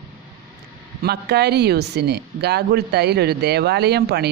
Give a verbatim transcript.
മക്കാരിയൂസിന് ഗാഗുൽത്തായിൽ ഒരു ദേവാലയം പണി